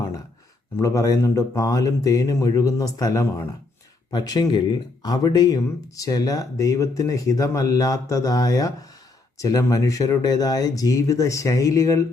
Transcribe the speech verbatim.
ആണ്. നമ്മൾ പറയുന്നുണ്ട് പാലും തേനും ഒഴുകുന്ന സ്ഥലമാണ്. പക്ഷെങ്കിൽ അവിടെയും ചില ദൈവത്തിന് ഹിതമല്ലാത്തതായ ചില മനുഷ്യരുടേതായ ജീവിത ശൈലികൾ